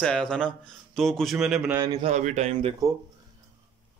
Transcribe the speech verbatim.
आया था ना, तो कुछ मैंने बनाया नहीं था। अभी टाइम देखो